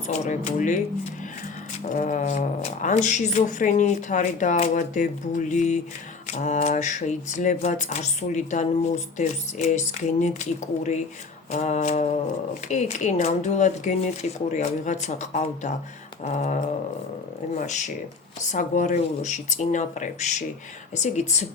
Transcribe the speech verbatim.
წორებული ან შიზოფრენიით არის დაავადებული, შეიძლება წარსულიდან მოსდევს ეს გენეტიკური, კი, კი, ნამდვილად გენეტიკურია, ვიღაცა ყავდა იმაში, საგვარეულოში, წინაპრებში, ესე იგი